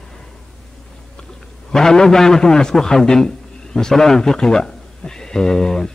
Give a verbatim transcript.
waxaa loo baahan marka in la isku khaldin masaladan fiqiga